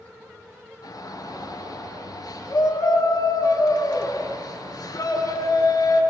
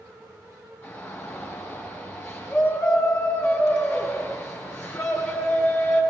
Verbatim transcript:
(no speech)